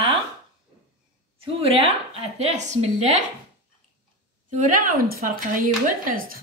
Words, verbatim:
ثورة أثاث بسم الله ثورة غنتفرق غيوان